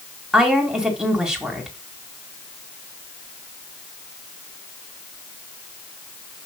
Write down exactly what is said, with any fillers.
Iron is an English word.